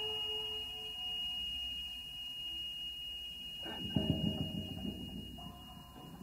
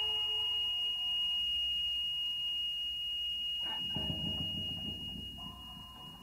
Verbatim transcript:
(no speech)